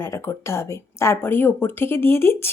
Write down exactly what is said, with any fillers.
নাড়াটা করতে হবে। তারপরেই ওপর থেকে দিয়ে দিচ্ছি